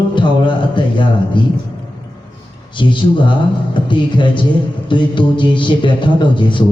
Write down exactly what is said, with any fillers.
ထောင်ရအသက်ရလာသည်ယေရှုကအတေခံခြင်းအသွေးတိုးခြင်းရှစ်ပြတ်ထောက်တော့ခြင်းဆို